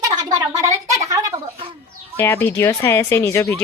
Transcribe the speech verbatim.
এয়া ভিডিঅ' চাই আছে নিজৰ ভিডিঅ'